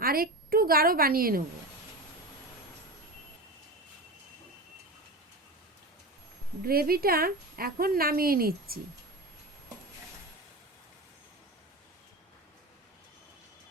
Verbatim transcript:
আর একটু গাঢ় বানিয়ে নেব। গ্রেভিটা এখন নামিয়ে নিচ্ছি।